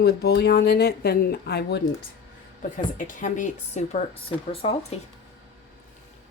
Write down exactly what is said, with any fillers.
with bouillon in it, then I wouldn't, because it can be super, super salty.